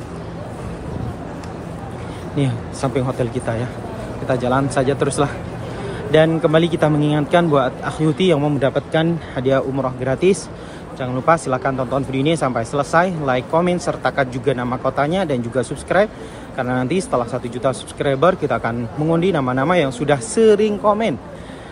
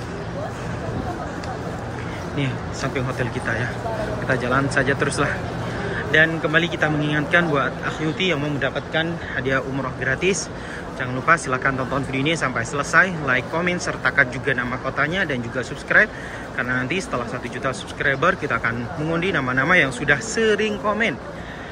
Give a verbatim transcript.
Nih samping hotel kita ya. Kita jalan saja teruslah. Dan kembali kita mengingatkan buat akhwati yang mau mendapatkan hadiah umroh gratis, jangan lupa silahkan tonton video ini sampai selesai, like, komen, sertakan juga nama kotanya dan juga subscribe. Karena nanti setelah satu juta subscriber kita akan mengundi nama-nama yang sudah sering komen.